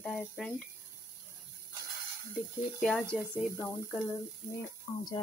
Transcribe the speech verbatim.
है फ्रेंड। देखिए प्याज जैसे ब्राउन कलर में आ जाए